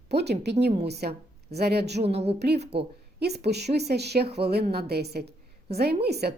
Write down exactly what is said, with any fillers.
Потім піднімуся, заряджу нову плівку і спущуся ще хвилин на десять. Займися